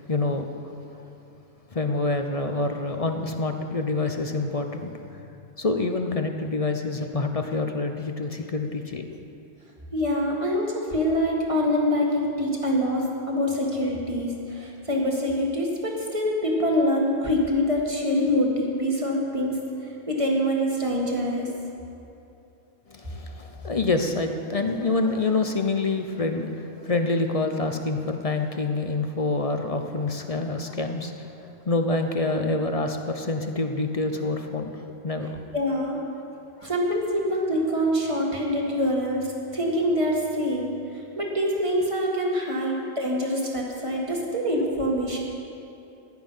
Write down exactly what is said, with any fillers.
you know firmware or on smart device is important. So even connected device is a part of your uh, digital security chain. Yeah, I also feel like online banking teach a lot about securities, cyber securities, but still people learn quickly that sharing O T Ps or pings with anyone is dangerous. Uh, yes, I, and even you know seemingly friend, friendly calls asking for banking info are often sca- uh, scams. No bank uh, ever asks for sensitive details over phone. Never. Yeah, sometimes people click on short-handed U R Ls thinking they're safe, but these links are, can hide dangerous website just the information.